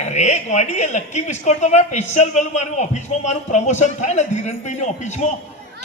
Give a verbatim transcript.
અરે ગોડી, એ lucky biscuit તો મેં સ્પેશિયલ પેલું મારું ઓફિસમાં મારું પ્રમોશન થાય ને ધીરણભાઈની ઓફિસમાં